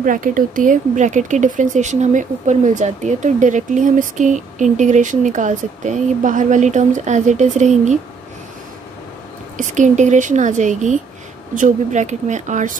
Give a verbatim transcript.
Bracket होती है, bracket की डिफ्रेंसिएशन हमें ऊपर मिल जाती है, तो डायरेक्टली हम इसकी इंटीग्रेशन निकाल सकते हैं। ये बाहर वाली टर्म्स एज इट इज़ रहेंगी, इसकी इंटीग्रेशन आ जाएगी जो भी ब्रैकेट में आर